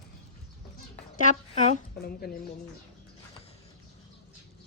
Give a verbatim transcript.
จับเอาขนมกันนี่มุม